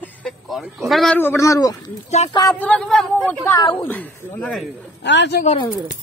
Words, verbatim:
बड़ मारू बड़ मारू चाका तुरंत में मुंह उठा आऊ आ से घर